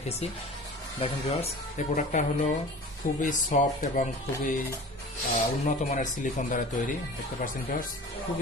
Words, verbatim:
দেখেছি। দেখেন ভিউয়ার্স, এই প্রোডাক্টটা হলো খুবই সফট এবং খুবই উন্নত মানের সিলিকন দ্বারা তৈরি। দেখতে পাচ্ছেন ভিউয়ার্স, খুবই